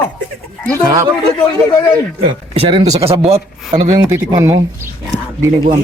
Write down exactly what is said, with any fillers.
Dito, dito, dito, dito, dito. Isa rin to sa kasabwat. Ano ba yung titikman mo? Diniguan.